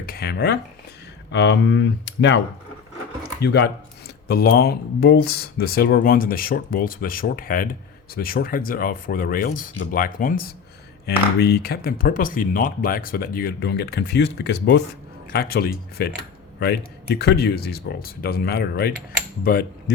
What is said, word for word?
camera. Um, now you got the long bolts, the silver ones, and the short bolts with a short head. So the short heads are for the rails, the black ones, and we kept them purposely not black so that you don't get confused, because both actually fit, right? You could use these bolts, it doesn't matter, right? But